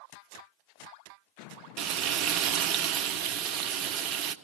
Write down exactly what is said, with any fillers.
(no speech)